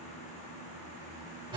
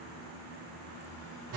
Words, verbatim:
(no speech)